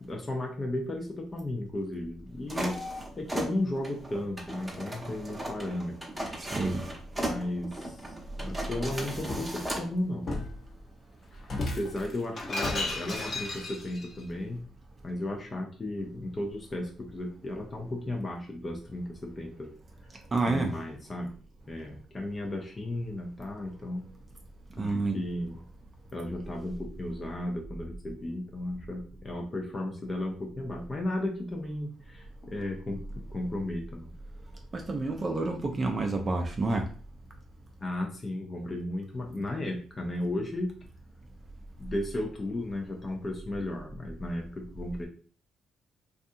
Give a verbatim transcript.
A sua máquina é bem parecida com a minha, inclusive. E é que eu não jogo tanto, né? Então não tem muito parâmetro. Mas aqui ela não tem muito comum, não. Apesar de eu achar, ela é uma trinta setenta também, mas eu achar que em todos os testes que eu fiz aqui, ela tá um pouquinho abaixo das trinta setenta. Ah, é? Mais, sabe? É, que a minha é da China, tá? Então, acho que ela já estava um pouquinho usada quando eu recebi, então acho que a performance dela é um pouquinho abaixo. Mas nada que também é, comprometa. Mas também o valor é um pouquinho a mais abaixo, não é? Ah, sim, comprei muito na época, né? Hoje desceu tudo, né? Já tá um preço melhor, mas na época que eu comprei